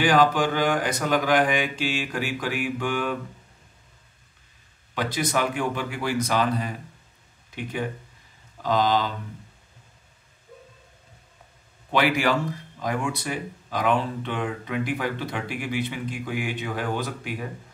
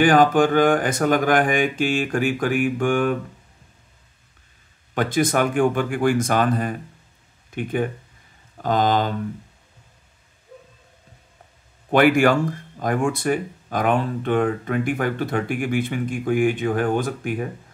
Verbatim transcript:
यहाँ पर ऐसा लग रहा है कि करीब करीब पच्चीस साल के ऊपर के कोई इंसान है, ठीक है, quite young I would say, around twenty five to thirty के बीच में इनकी कोई एज जो है हो सकती है।